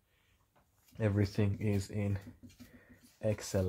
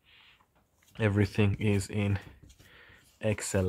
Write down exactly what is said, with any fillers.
Everything is in excellent